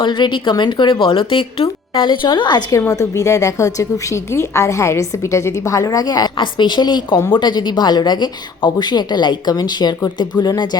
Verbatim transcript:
Already comment করে বলো তো একটু। তাহলে চলো আজকের মতো বিদায়, দেখা হচ্ছে খুব শীঘ্রই। আর হ্যাঁ, রেসিপিটা যদি ভালো লাগে আর স্পেশালি এই কম্বোটা যদি ভালো লাগে অবশ্যই একটা লাইক কমেন্ট শেয়ার করতে ভুলো না।